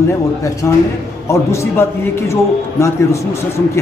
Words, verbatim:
वो पहचान है। और दूसरी बात ये कि जो नाते रसूल सल्लल्लाहु अलैहि वसल्लम की